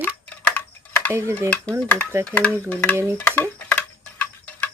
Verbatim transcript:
এই যে দেখুন দুধটাকে আমি গুলিয়ে নিচ্ছি।